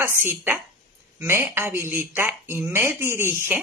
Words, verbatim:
capacita, me habilita y me dirige